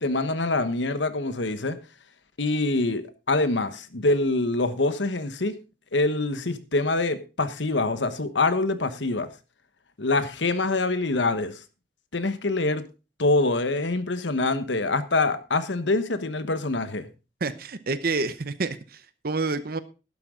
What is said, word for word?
te mandan a la mierda, como se dice. Y además de los bosses en sí, el sistema de pasivas, o sea, su árbol de pasivas, las gemas de habilidades, tenés que leer todo, es impresionante. Hasta ascendencia tiene el personaje. Es que, como, como